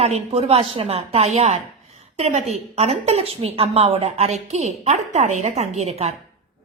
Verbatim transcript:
பூர்வாசிரம தாயார் திருமதி அனந்தலட்சுமி அம்மாவோட அறைக்கு அடுத்த அறையில தங்கியிருக்கார்.